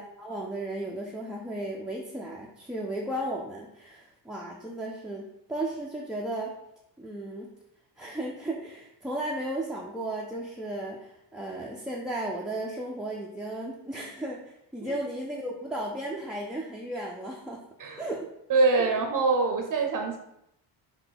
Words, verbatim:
往往的人有的时候还会围起来去围观我们，哇，真的是当时就觉得，嗯，从来没有想过，就是呃，现在我的生活已经已经离那个舞蹈编排已经很远了。对，然后我现在想起。